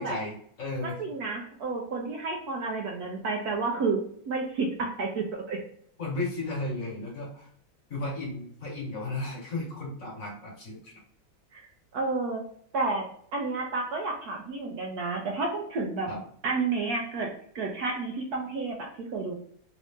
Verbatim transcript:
แต่ เออก็จริงนะเออคนที่ให้พรอะไรแบบนั้นไปแปลว่าคือไม่คิดอะไรเลยคนไม่คิดอะไรเลยแล้วก็คือพระอินทร์พระอินทร์กับพระนารายณ์ก็เป็นคนตามหลักตามชีวิตครับเออแต่อันนี้ตาก็อยากถามพี่เหมือนกันนะแต่ถ้าพูดถึงแบบครับอนิเมะอะเกิดเกิดชาตินี้ที่ต้องเทพอะที่เคยดู